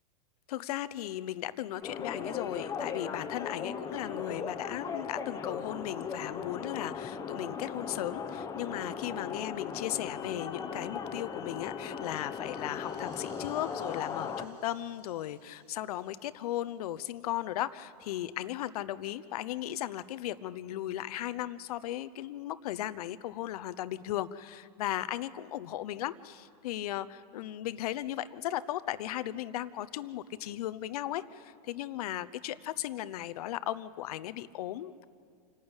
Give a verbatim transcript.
Thực ra thì mình đã từng nói chuyện với ảnh ấy rồi, tại vì bản thân ảnh ấy cũng là người mà đã đã từng cầu hôn mình và muốn là tụi mình kết hôn sớm. Nhưng mà khi mà nghe mình chia sẻ về những cái mục tiêu của mình á, là phải là học thạc sĩ trước, rồi là mở trung tâm, rồi sau đó mới kết hôn, rồi sinh con rồi đó, thì ảnh ấy hoàn toàn đồng ý và anh ấy nghĩ rằng là cái việc mà mình lùi lại hai năm so với cái mốc thời gian mà anh ấy cầu hôn là hoàn toàn bình thường. Và anh ấy cũng ủng hộ mình lắm. Thì, ờ, ừm, mình thấy là như vậy cũng rất là tốt, tại vì hai đứa mình đang có chung một cái chí hướng với nhau ấy. Thế nhưng mà cái chuyện phát sinh lần này đó là ông của ảnh ấy bị ốm,